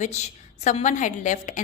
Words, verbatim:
which someone had left